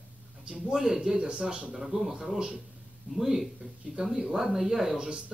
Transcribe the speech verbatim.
А тем более, дядя Саша, дорогой мой хороший, мы, как киканы, ладно я, я уже